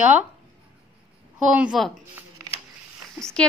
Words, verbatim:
Your homework. उसके